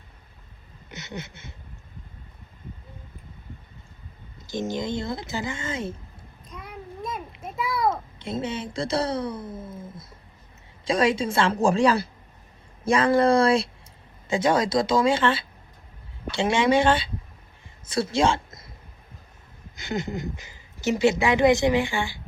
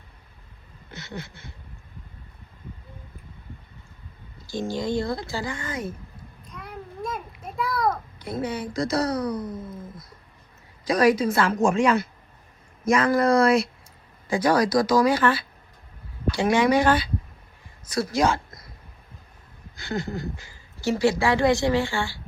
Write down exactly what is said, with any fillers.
กินเยอะๆจะได้แข็งแรงโตแข็งแรงโตโตเจ้าเอ๋ยถึงสามขวบหรือยังยังเลยแต่เจ้าเอ๋ยตัวโตไหมคะแข็งแรงไหมคะสุดยอด กินเผ็ดได้ด้วยใช่ไหมคะ